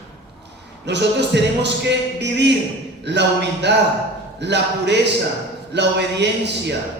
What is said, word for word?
Nosotros tenemos que vivir la humildad, la pureza, la obediencia,